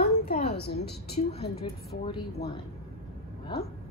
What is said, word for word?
one thousand two hundred forty-one. Well,